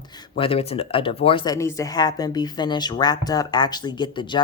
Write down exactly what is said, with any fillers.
whether it's a divorce that needs to happen, be finished, wrapped up, actually get the judgment